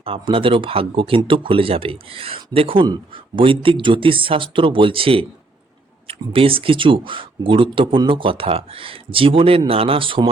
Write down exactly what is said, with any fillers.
আপনাদেরও ভাগ্য কিন্তু খুলে যাবে। দেখুন, বৈদিক জ্যোতিষশাস্ত্র বলছে বেশ কিছু গুরুত্বপূর্ণ কথা। জীবনের নানা সময়